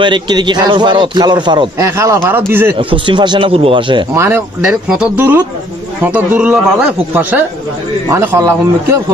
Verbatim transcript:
কি দেখি খালর ফারত খালর ফারত এ খালর ফারত দিছে পশ্চিম পাশে না পূর্ব পাশে মানে ডাইরেক্ট মত দূরত মত দূরল বাজায় ফুক পাশে মানে খল্লা হুমিকে